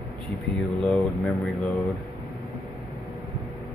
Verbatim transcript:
G P U load, memory load.